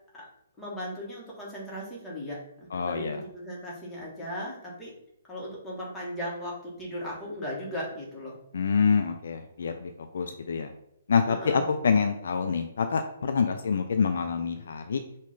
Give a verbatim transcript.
A membantunya untuk konsentrasi kali ya, Oh lebih untuk iya. konsentrasinya aja, tapi kalau untuk memperpanjang waktu tidur aku enggak juga gitu loh. Mmm, oke, biar lebih fokus gitu ya. Nah tapi Heeh. aku pengen tahu nih, Kakak pernah nggak sih mungkin mengalami hari